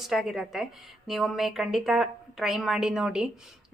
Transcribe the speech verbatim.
ಇಷ್ಟ ಆಗಿರುತ್ತೆ. ನೀವೊಮ್ಮೆ ಖಂಡಿತ ಟ್ರೈ ಮಾಡಿ ನೋಡಿ.